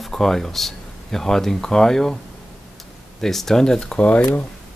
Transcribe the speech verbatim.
coils. You roda em coil, the standard coil